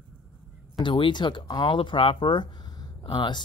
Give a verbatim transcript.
And we took all the proper uh,